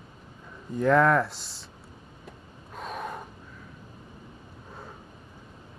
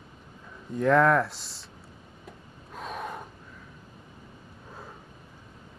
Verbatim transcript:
Yes.